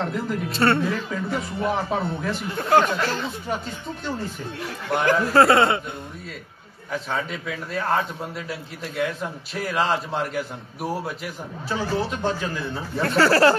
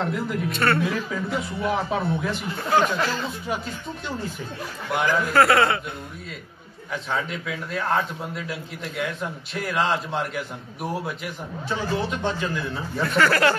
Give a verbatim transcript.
ਕਰਦੇ ਹੁੰਦੇ ਜੀ ਮੇਰੇ ਪਿੰਡ ਦੇ ਸੂਆ ਆਰ ਪਾਰ ਹੋ ਗਿਆ ਸੀ ਚਾਚਾ ਉਸ ਟਰੱਕ ਤੋਂ ਕਿਉਂ ਨਹੀਂ ਸੀ ਬਾਰਾਂ ਜ਼ਰੂਰੀ ਹੈ ਸਾਡੇ ਪਿੰਡ ਦੇ ਅੱਠ ਬੰਦੇ ਡੰਕੀ ਤੇ ਗਏ ਸਨ ਛੇ ਰਾਹ ਚ ਮਾਰ ਗਏ ਸਨ ਦੋ ਬੱਚੇ ਸਨ ਚਲੋ ਦੋ ਤੇ ਬਚ ਜਾਂਦੇ ਨੇ ਨਾ